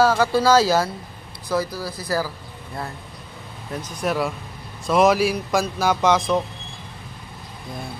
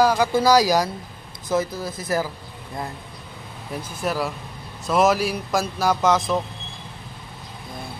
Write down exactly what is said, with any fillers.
Katunayan, so ito na si sir. Yan. Yan si sir, oh. So, hole in pant na pasok. Yan.